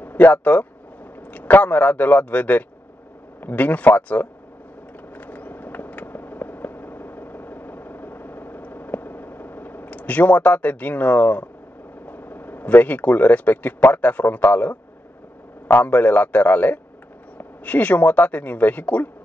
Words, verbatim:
Iată camera de luat vederi din față. Jumătate din uh, vehicul, respectiv partea frontală, ambele laterale, și jumătate din vehicul,